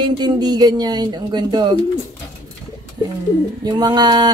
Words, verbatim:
Yung tindigan niya, ang ganda. Um, yung mga